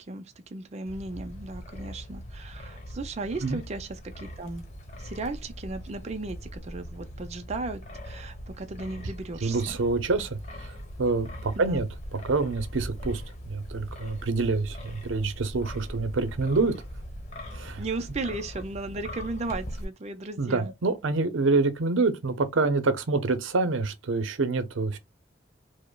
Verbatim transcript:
таким с таким твоим мнением. Да, конечно. Слушай, а есть ли у Мгм. тя щас какие-то, м, сериальчики на на примете, которые вот поджидают, пока ты до них Ждут доберешься? своего часа? Э, пока Да. нет. Пока у меня список пуст. Я только определяюсь. Я периодически слушаю, что мне порекомендуют. Не успели еще на нарекомендовать тебе твои Да, друзья. ну, они ре рекомендуют, но пока они так смотрят сами, что еще нету ф